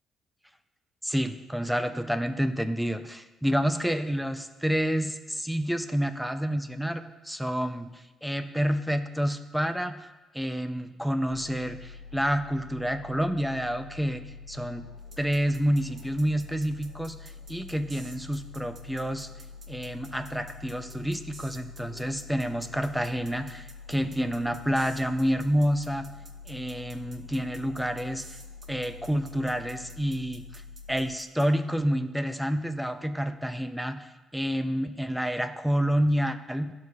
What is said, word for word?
Sí, Gonzalo, totalmente entendido. Digamos que los tres sitios que me acabas de mencionar son eh, perfectos para em, conocer la cultura de Colombia, dado que son tres municipios muy específicos y que tienen sus propios em, atractivos turísticos. Entonces tenemos Cartagena, que tiene una playa muy hermosa, em, tiene lugares eh, culturales y e históricos muy interesantes, dado que Cartagena em, en la era colonial